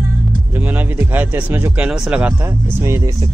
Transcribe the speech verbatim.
जो मैंने अभी दिखाया था, इसमें जो कैनवस लगाता है, इसमें ये देख सकते